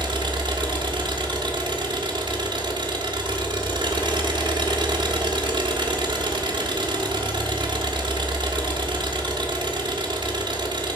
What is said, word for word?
(no speech)